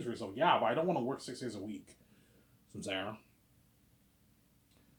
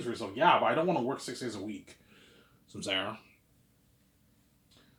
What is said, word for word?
for yourself. Yeah, but I don't want to work six days a week. So I'm saying.